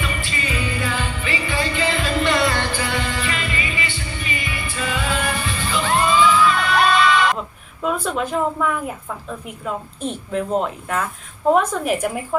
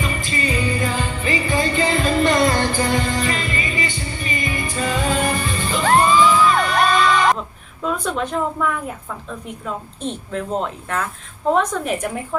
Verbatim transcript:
ที่รักไม่ไกลแค่หันมาเจอแค่นี้ที่ฉันมีเธอรู้สึกว่าชอบมากอยากฟังเออร์วิกร้องอีกบ่อยๆนะเพราะว่าส่วนใหญ่จะไม่ค่อย